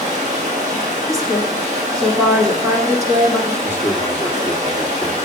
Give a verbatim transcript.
It's good. So far as it finds its way, my